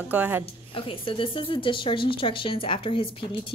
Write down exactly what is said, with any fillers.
Go ahead. Okay, so this is the discharge instructions after his P D T